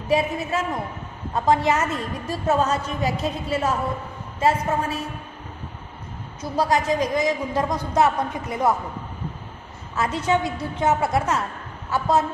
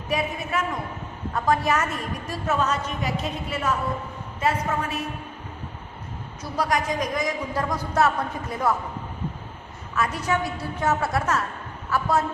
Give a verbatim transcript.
विद्यार्थी मित्रांनो, आपण याआधी विद्युत प्रवाहाची व्याख्या शिकलेलो आहोत. त्याचप्रमाणे चुंबकाचे वेगवेगळे गुणधर्मसुद्धा आपण शिकलेलो आहोत. आधीच्या विद्युतच्या प्रकरणात आपण